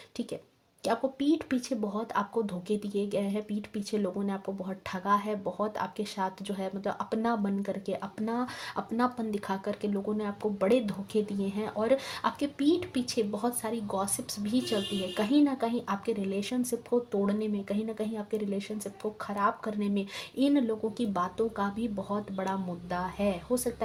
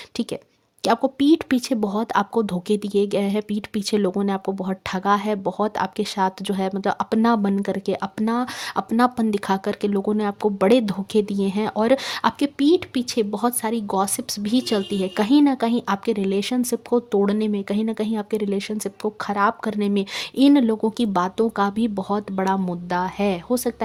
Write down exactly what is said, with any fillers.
ठीक है, कि आपको पीठ पीछे बहुत आपको धोखे दिए गए हैं, पीठ पीछे लोगों ने आपको बहुत ठगा है, बहुत आपके साथ जो है मतलब अपना बन करके अपना अपनापन दिखा करके लोगों ने आपको बड़े धोखे दिए हैं। और आपके पीठ पीछे बहुत सारी गॉसिप्स भी चलती है, कहीं ना कहीं आपके रिलेशनशिप को तोड़ने में, कहीं ना कहीं आपके रिलेशनशिप को ख़राब करने में इन लोगों की बातों का भी बहुत बड़ा मुद्दा है। हो सकता है